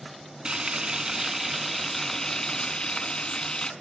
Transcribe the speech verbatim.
(no speech)